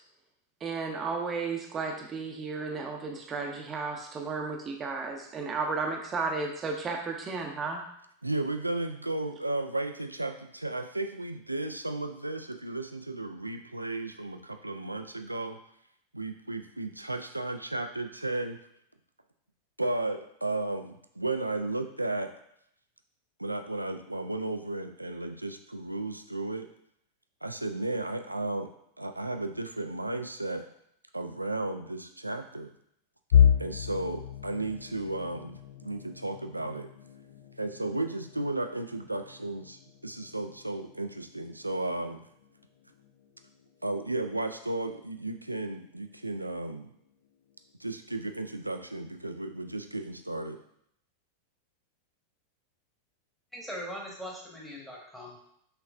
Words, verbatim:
and always glad to be here in the Elephant Strategy House to learn with you guys. And Albert, I'm excited. So chapter ten, huh? Yeah, we're going to go uh, right to chapter ten. I think we did some of this. If you listen to the replays from a couple of months ago, we we we touched on chapter ten. But um, when I looked at, when I when I, when I went over it and like just perused through it, I said, man, I I, I have a different mindset around this chapter, and so I need to um, need to talk about it. And so we're just doing our introductions. This is so so interesting. So um, uh, yeah, Watchdog, you, you can you can um, just give your introduction because we're, we're just getting started. Thanks everyone. It's watch dominion dot com.